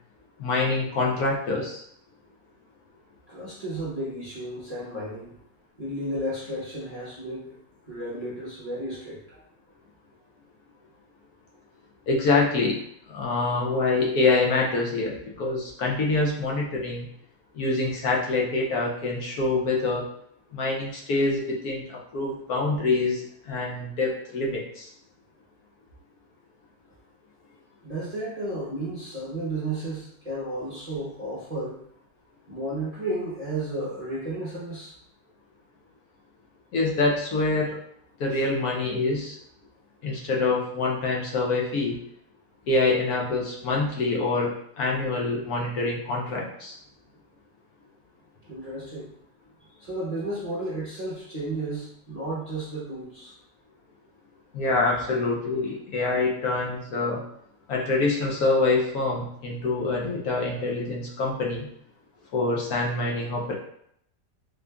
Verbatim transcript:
Mining contractors. Trust is a big issue in sand mining. Illegal extraction has made regulators very strict. Exactly uh, why A I matters here, because continuous monitoring using satellite data can show whether mining stays within approved boundaries and depth limits. Does that uh, mean survey businesses can also offer monitoring as a recurring service? Yes, that's where the real money is. Instead of one time survey fee, A I enables monthly or annual monitoring contracts. Interesting. So the business model itself changes, not just the tools. Yeah, absolutely. A I turns uh, a traditional survey firm into a data intelligence company for sand mining operators.